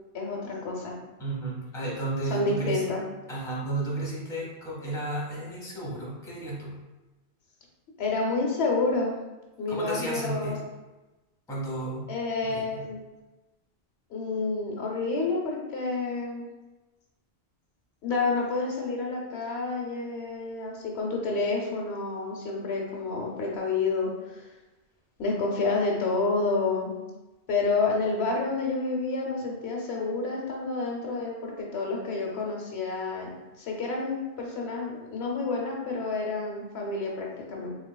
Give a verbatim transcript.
es otra cosa, Ujú. A ver, donde son tú crec distintos. ajá, donde tú creciste, co era era inseguro, ¿qué dirías tú? Era muy inseguro. Mi ¿Cómo te hacías sentir barrio, cuando eh, vivías? mm, horrible porque de no poder salir a la calle así con tu teléfono, siempre como precavido, desconfiada de todo. Pero en el barrio donde yo vivía me sentía segura estando dentro de él porque todos los que yo conocía, sé que eran personas no muy buenas, pero eran familia prácticamente.